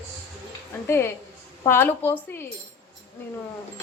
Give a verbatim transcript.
అంటే పాలు పోసి నేను